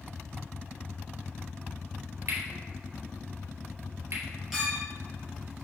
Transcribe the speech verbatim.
(no speech)